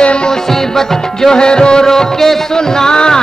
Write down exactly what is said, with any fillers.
मुसीबत जो है रो रो के सुना।